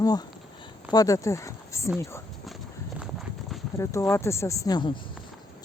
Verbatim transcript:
Падати в сніг, рятуватися в снігу.